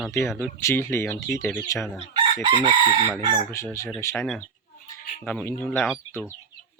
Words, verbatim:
当地啊都chỉ liền thi để về chơi là để cái một kịp mà lên lòng cái sẽ sẽ được sai nè làm một in chúng lại áo tù